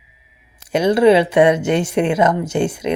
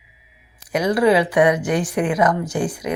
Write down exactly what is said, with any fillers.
ಎಲ್ಲರೂ ಹೇಳ್ತಾರೆ ಜೈ ಶ್ರೀರಾಮ್ ಜೈ ಶ್ರೀರಾಮ್.